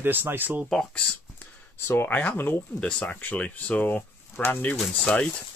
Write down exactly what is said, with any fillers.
this nice little box. So I haven't opened this actually, so brand new inside.